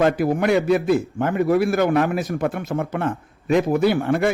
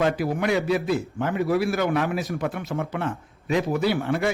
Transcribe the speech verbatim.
party ఉమ్మడి అభ్యర్థి మామిడి గోవిందరావు నామినేషన్ పత్రం సమర్పణ రేపు ఉదయం అనగా